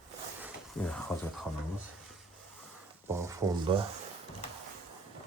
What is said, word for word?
Yine Hazret Hanımız. Balkonda